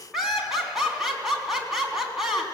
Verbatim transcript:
(no speech)